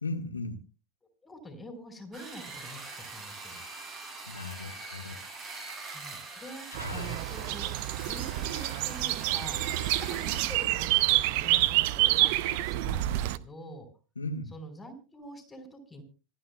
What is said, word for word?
うんうん。見事に英語が喋れないところに来てたんですよ。なるほど。はい。で、あの、私、インフルというか、生きてる時って、結構残業してたんですけど、うん。その残業をしてる時